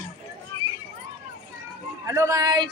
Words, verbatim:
hello guys,